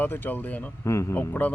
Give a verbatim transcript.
ਤੇ ਚੱਲਦੇ ਆ ਨਾ ਔਕੜਾਂ